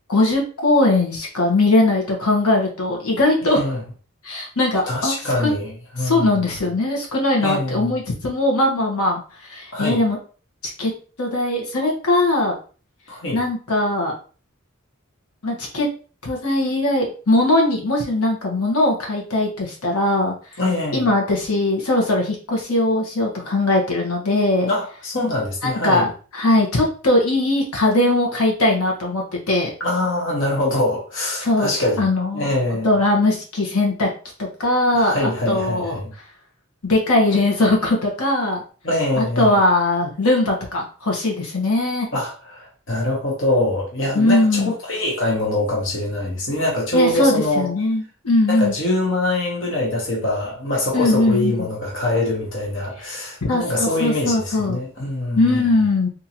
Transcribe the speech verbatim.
ごじゅう公演しか見れないと考えると、意外と うん。なんか、あ、確か少、に。うそうなんですよん。ね。少ないなって思いつつも、まあまあまあ。えーではい。も、チケット代、それか、はい。なんか、まあ、チケット代以外、物に、もしなんか物を買いたいとしたら、え今え。私、そろそろ引っ越しをしようと考えてるので、あ、そうなんですね。なんか、はい。はい、ちょっといい家電を買いたいなと思ってて、ああ、なるほど。そう、あ確かに。えの、ドえ。ラム式洗濯機とか、あはいはいはいはと、い。でかい冷蔵庫とか、えあとえ。ええは、ルンバとか欲しいですね。あ、なるほど。いや、うなんかちょうん。どいい買い物かもしれないですね。なんかちえ、ょうどそうですよその、ね。うんなんかうん。じゅうまん円ぐらい出せば、まあそうんこそこいいうんうん。ものが買えるみたいな、なんかそうそうそうそういうイメージそうそう。ですよね。うんううんうん。ん。